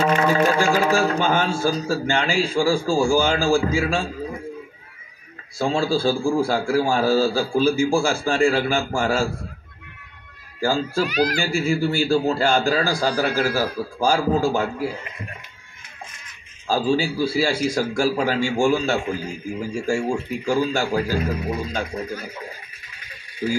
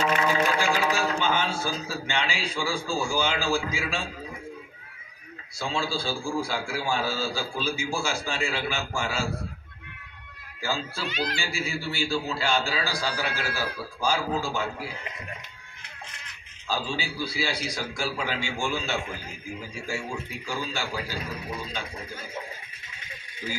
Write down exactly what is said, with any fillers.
त्याच्याकरताच महान संत ज्ञानेश्वरस्तु भगवान वतीर्ण समर्थ सद्गुरू साखरे महाराजाचा कुलदीपक असणारे रंगनाथ महाराज, त्यांचं पुण्यतिथी तुम्ही इथं मोठ्या आदरानं साजरा करत असतात, फार मोठं भाग्य आहे. अजून एक दुसरी अशी संकल्पना मी बोलून दाखवली ती म्हणजे काही गोष्टी करून दाखवायच्या असतात, बोलून दाखवायच्या नसतात.